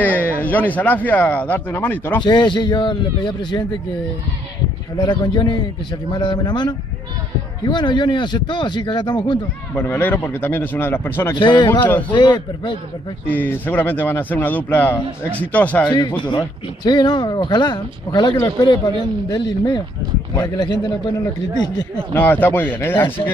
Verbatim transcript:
Eh, Johnny Salafia, darte una manito, ¿no? Sí, sí, yo le pedí al presidente que hablara con Johnny, que se arrimara a darme una mano. Y bueno, Johnny aceptó, así que acá estamos juntos. Bueno, me alegro porque también es una de las personas que sí, sabe mucho claro, de fútbol. Sí, perfecto, perfecto. Y seguramente van a ser una dupla exitosa sí, en el futuro, ¿eh? Sí, no, ojalá, ojalá que lo espere para bien de él y el mío, para bueno. que la gente después no lo critique. No, está muy bien, ¿eh? Así que